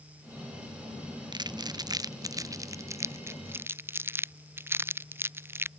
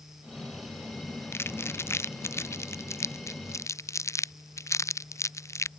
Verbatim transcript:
(no speech)